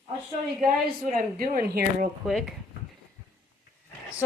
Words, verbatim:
I'll show you guys what I'm doing here real quick.